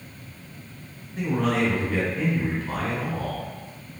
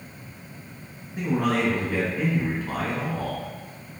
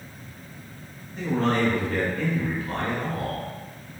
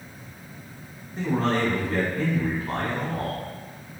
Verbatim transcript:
They were unable to get any reply at all.